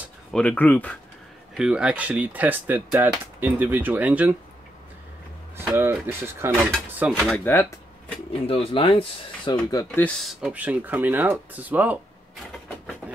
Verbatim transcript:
or the group who actually tested that individual engine. So this is kind of something like that in those lines. So we got this option coming out as well.